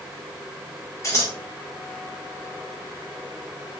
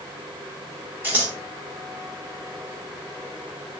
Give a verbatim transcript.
(no speech)